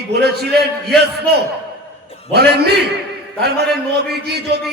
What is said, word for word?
বলেছিলেন yes no, বলেননি? তার মানে নবীজি যদি